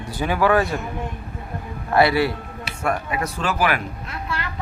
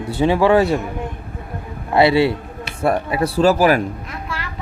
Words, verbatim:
দুজনে বড় হয়ে যাবে। আয় রে একটা সূরা পড়েন।